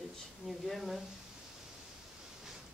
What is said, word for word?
Nie wiemy.